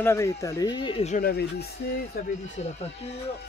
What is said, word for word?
On l'avais étalé et je l'avais lissé, j'avais lissé la peinture.